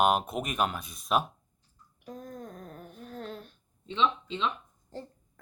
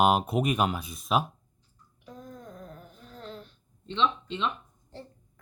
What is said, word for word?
아, 고기가 맛있어? 음... 이거? 이거?